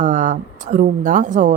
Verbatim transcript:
Room தான். So